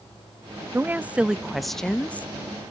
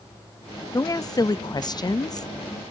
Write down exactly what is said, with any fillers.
Don't ask silly questions.